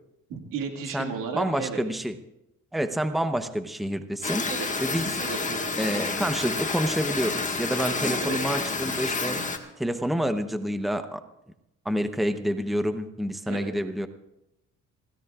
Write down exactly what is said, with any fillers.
İletişim sen olarak bambaşka evet. bir şey. Evet, sen bambaşka bir şehirdesin ve biz e, karşılıklı konuşabiliyoruz. Ya da ben telefonumu açtığımda işte telefonum aracılığıyla Amerika'ya gidebiliyorum, Hindistan'a gidebiliyorum.